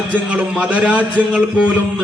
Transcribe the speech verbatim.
രാജ്യങ്ങളും മതരാജ്യങ്ങൾ പോലും